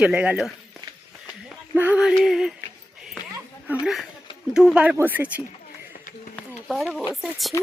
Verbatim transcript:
চলে গেল। বাবারে আমরা দুবার বসেছি দুবার বসেছি